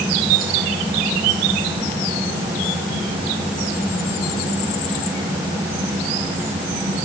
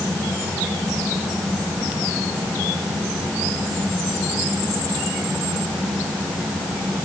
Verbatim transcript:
(no speech)